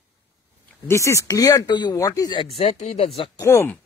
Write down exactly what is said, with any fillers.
This is clear to you what is exactly the zakum.